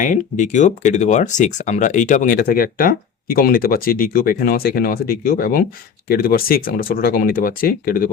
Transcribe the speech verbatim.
Nine D cube K to the power six. আমরা এইটা এবং এটা থেকে একটা কি কমন নিতে পারছি, ডি কিউব এখানেও আছে এখানেও আছে ডি কিউব, এবং কে টু দি পাওয়ার সিক্স আমরা ছোটটা কমন নিতে পারছি কে টু দি